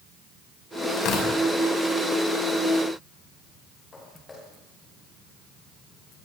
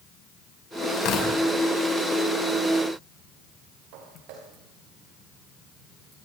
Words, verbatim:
(no speech)